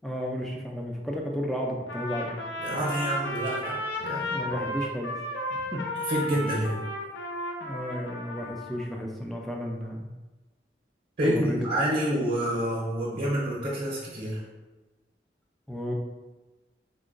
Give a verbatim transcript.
اه عمرو الشريف عالمي، فكرتك هتقول رعد، كنت هزعل. يعني يا عم لا يعني، ما بحبوش خالص. فيك جدا يعني. اه يعني ما بحسوش، بحس ان هو فعلا اوفر فيك ريتد. عالي و... وبيعمل بلوكات لناس كتير.